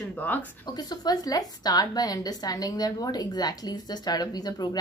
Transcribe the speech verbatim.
box. Okay, so first let's start by understanding that what exactly is the startup visa program.